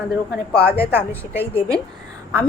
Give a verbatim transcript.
আপনাদের ওখানে পাওয়া যায় তাহলে সেটাই দেবেন। আমি